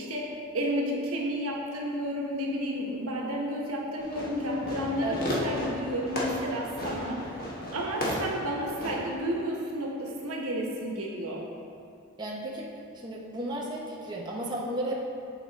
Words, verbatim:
İşte elmacık kemiği yaptırmıyorum, ne bileyim badem göz yaptırmıyorum, yaptıranlara saygı duyuyorum mesela sana. Ama sen bana saygı duymuyorsun noktasına gelesin geliyor. Yani peki şimdi bunlar senin fikrin ama sen bunları